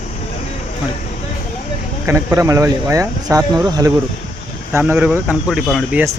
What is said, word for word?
ನೋಡಿ, ಕನಕಪುರ ಮಳವಳ್ಳಿ ವಯ ಸಾತ್ನೂರು ಹಲಗೂರು ರಾಮನಗರ ವಿಭಾಗ ಕನಕಪುರ ಡಿಪೋ ನೋಡಿ. B S